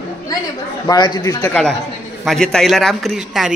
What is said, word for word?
बाळाची दिष्ट काढा. माझी ताईला रामकृष्ण हरी.